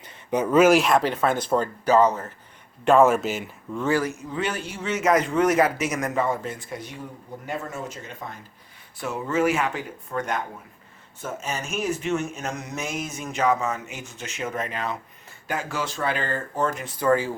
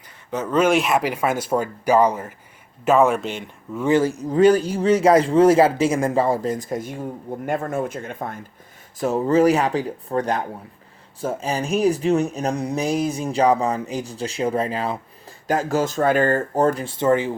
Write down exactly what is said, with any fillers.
But really happy to find this for a dollar. Dollar bin. Really, really, you really guys really got to dig in them dollar bins because you will never know what you're going to find. So really happy to, for that one. So, and he is doing an amazing job on Agents of S H I E L D right now. That Ghost Rider origin story